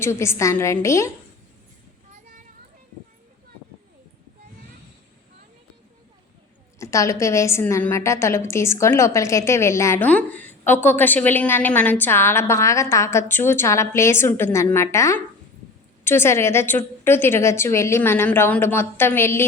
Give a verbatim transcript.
చూపిస్తాను రండి. తలుపు వేసిందనమాట. తలుపు తీసుకొని లోపలికైతే వెళ్ళాను. ఒక్కొక్క శివలింగాన్ని మనం చాలా బాగా తాకచ్చు, చాలా ప్లేస్ ఉంటుందన్నమాట. చూసారు కదా, చుట్టూ తిరగచ్చు, వెళ్ళి మనం రౌండ్ మొత్తం వెళ్ళి